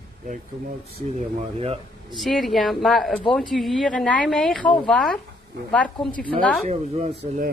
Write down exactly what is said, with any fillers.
Ja, ik kom uit Syrië, maar ja. Syrië, maar woont u hier in Nijmegen ja. of waar? Ja. Waar komt u vandaan?